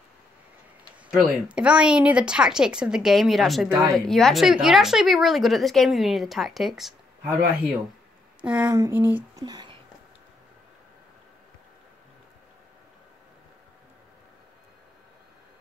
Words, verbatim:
Brilliant. If only you knew the tactics of the game, you'd actually I'm be dying. really. You actually, you'd actually be really good at this game if you knew the tactics. How do I heal? Um, you need.